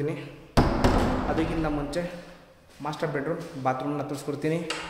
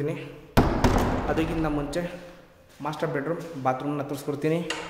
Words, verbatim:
ಅದಕ್ಕಿಂತ ಮುಂಚೆ master bedroom ಬಾತ್ರೂಮ್ನ ತೋರಿಸ್ಕೊಡ್ತೀನಿ.